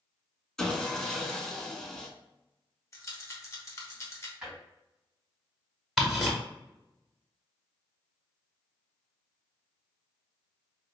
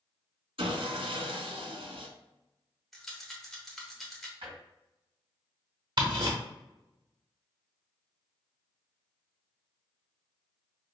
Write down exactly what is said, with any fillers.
(no speech)